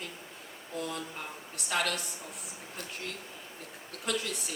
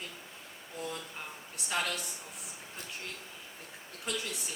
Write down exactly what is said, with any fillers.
on um, the status of the country. The, the country is safe.